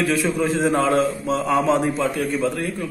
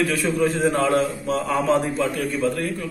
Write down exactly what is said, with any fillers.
जोशो खरोश दे नाल आम आदमी पार्टी अगे वध रही है।